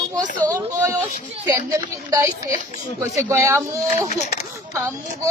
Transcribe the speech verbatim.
বছর বয়স ফেন্ডে ফিন্দাইছে কইছে গয় আমু আমু